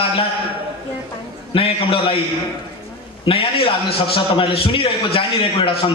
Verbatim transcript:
लागला नयाँ कमडोलाई नयाँ नै लाग्न सक्छ। तपाईहरुले सुनिरहेको जानिरहेको एउटा